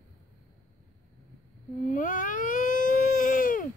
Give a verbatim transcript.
Mm.